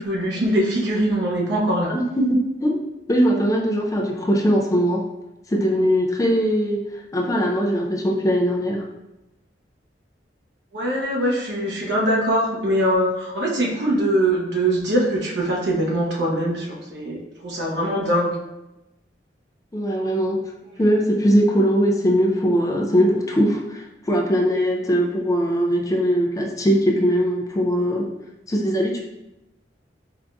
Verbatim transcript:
Peluche, des figurines, on n'en est pas encore là. Oui, je vois pas mal de gens faire du crochet en ce moment. C'est devenu très... un peu à la mode, j'ai l'impression, depuis l'année dernière. Ouais, ouais, je suis, je suis grave d'accord. Mais euh, en fait, c'est cool de, de se dire que tu peux faire tes vêtements toi-même. Genre, c'est- Je trouve ça vraiment dingue. Ouais, vraiment. Puis même, c'est plus écolo et c'est mieux pour, euh, c'est mieux pour tout. Pour la planète, euh, pour euh, réduire le plastique et puis même pour... euh, parce que c'est des habitudes.